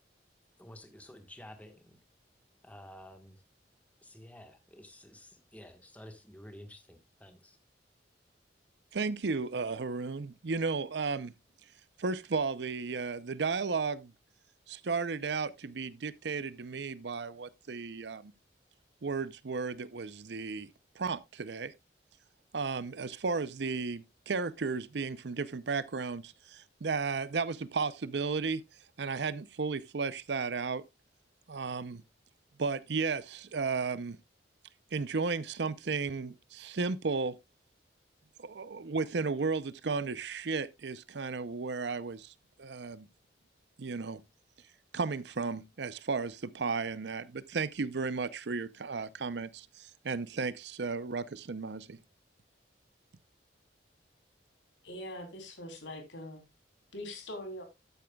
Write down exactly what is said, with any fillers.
almost like you're sort of jabbing. Um, so yeah, it's, it's yeah, stylistically really interesting. Thanks. Thank you, uh, Haroon. You know, um, first of all, the uh, the dialogue started out to be dictated to me by what the um, words were that was the prompt today. Um, as far as the characters being from different backgrounds, that that was a possibility, and I hadn't fully fleshed that out. Um, but yes, um, enjoying something simple within a world that's gone to shit is kind of where I was, uh, you know, coming from as far as the pie and that. But thank you very much for your uh, comments, and thanks, uh, Ruckus and Mazi. Yeah, this was like a brief story of